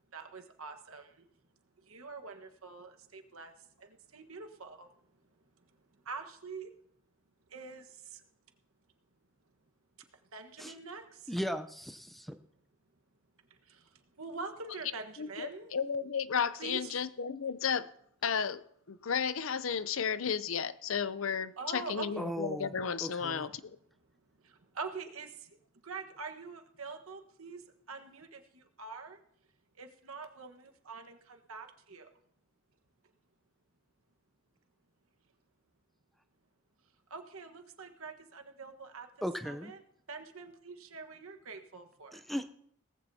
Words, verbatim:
That was awesome. You are wonderful. Stay blessed and stay beautiful. Ashley, is Benjamin next? Yes. Well, welcome, dear Benjamin. Wait, Roxanne, just a heads up. Uh, Greg hasn't shared his yet, so we're oh, checking okay. in oh, every once okay. in a while too. Okay, is Greg, are you available? Please unmute if you are. If not, we'll move on and come back to you. Okay, it looks like Greg is unavailable at this okay. moment. Benjamin, please share what you're grateful for.